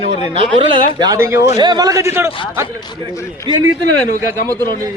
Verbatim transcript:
Batting ఏ మళ్ళీ గచ్చిస్తాడు. ఎందుకు ఇస్తున్నావు నువ్వు గమ్మతున్నావు?